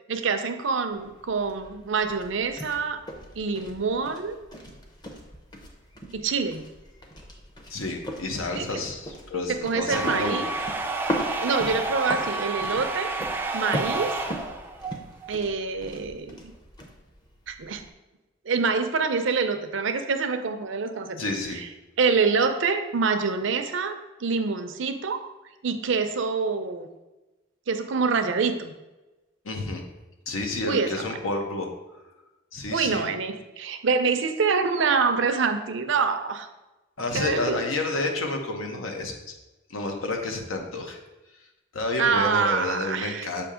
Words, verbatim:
El que hacen con, con mayonesa, limón y chile. Sí, y salsas. Pero te coges el maíz. No, yo lo probé así, el elote, maíz. Eh... El maíz para mí es el elote, pero es que se me confunden los conceptos. Sí, sí. El elote, mayonesa, limoncito y queso, queso como ralladito. Uh-huh. Sí, sí, el queso en polvo. Sí, Uy, sí. no, vení. Me, me hiciste dar una hambre, Santi. No. Ah, sí, ayer de hecho me comí uno de esos. Nomás para que se te antoje. Está bien ah. bueno, la verdad, a mí me encanta.